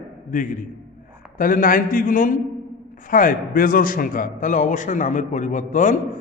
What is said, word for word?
Degree. তাহলে ninety গুণন five বেজোড় সংখ্যা, তাহলে অবশ্যই নামের পরিবর্তন